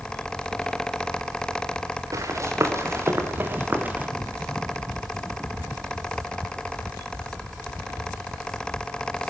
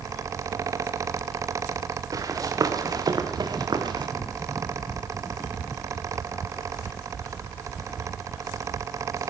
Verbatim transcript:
(no speech)